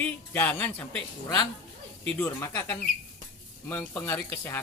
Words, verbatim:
Jangan sampai kurang tidur, maka akan mempengaruhi kesehatan.